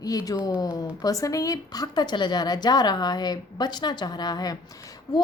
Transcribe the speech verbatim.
ये जो पर्सन है ये भागता चला जा रहा है, जा रहा है, बचना चाह रहा है, वो